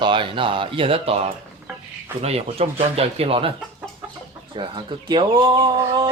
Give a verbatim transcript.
tỏi nè giờ đó tỏi tụi nó giờ có trong tròn trời kia lọt nữa giờ hàng cứ kéo